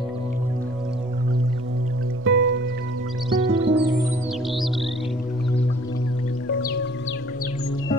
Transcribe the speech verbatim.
(no speech)